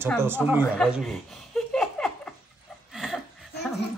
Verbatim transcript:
찾다가 소문이 나가지고